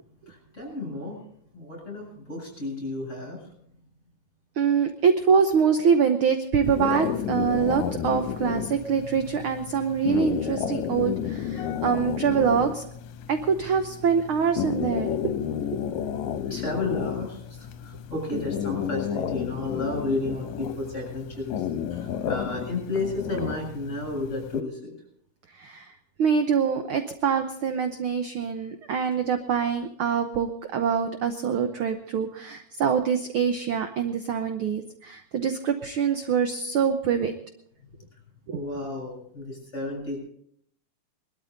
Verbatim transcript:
Tell me more. What kind of books did you have? Mm, it was mostly vintage paperbacks, uh, lots of classic literature, and some really interesting old um, travelogues. I could have spent hours in there. Travel. Okay, that sounds fascinating. You know, I love reading of people's adventures uh, in places I might never get to visit. Me too, it sparks the imagination. I ended up buying a book about a solo trip through Southeast Asia in the seventies. The descriptions were so vivid. Wow, the seventies